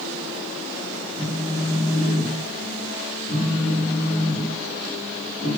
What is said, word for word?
(no speech)